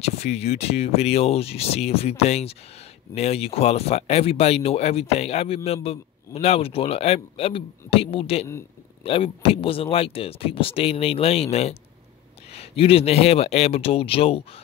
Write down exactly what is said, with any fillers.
a few YouTube videos, you see a few things. Now you qualify. Everybody know everything. I remember when I was growing up, every, every people didn't. Every people wasn't like this. People stayed in their lane, man. You didn't have an average old Joe